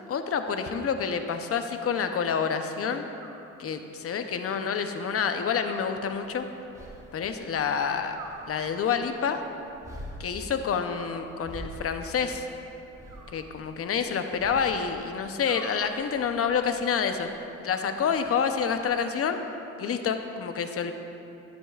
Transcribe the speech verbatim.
Otra, por ejemplo, que le pasó así con la colaboración, que se ve que no, no le sumó nada, igual a mí me gusta mucho, pero es la, la de Dua Lipa, que hizo con, con el francés, que como que nadie se lo esperaba y, y no sé, la, la gente no, no habló casi nada de eso. La sacó y dijo, oh, sí, acá está la canción, y listo, como que se olvidó.